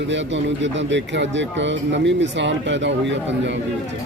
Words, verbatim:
ਤੁਹਾਨੂੰ ਜਿੱਦਾਂ ਦੇਖਿਆ ਅੱਜ ਇੱਕ ਨਵੀਂ ਮਿਸਾਲ ਪੈਦਾ ਹੋਈ ਹੈ ਪੰਜਾਬ ਦੇ ਵਿੱਚ।